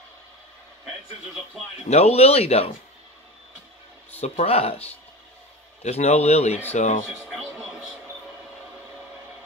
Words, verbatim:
No Lily, though. Surprise. There's no Lily, so...